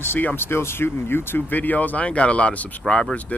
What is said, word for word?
See, I'm still shooting YouTube videos. I ain't got a lot of subscribers.